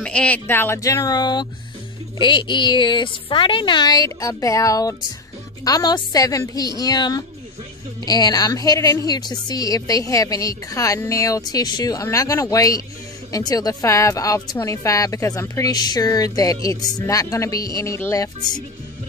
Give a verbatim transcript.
I'm at Dollar General. It is Friday night, about almost seven P M and I'm headed in here to see if they have any Cottonelle tissue. I'm not gonna wait until the five off twenty-five because I'm pretty sure that it's not gonna be any left